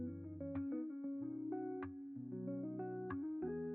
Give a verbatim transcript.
(no speech)